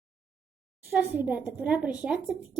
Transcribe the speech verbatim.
Что ж, ребята, пора прощаться.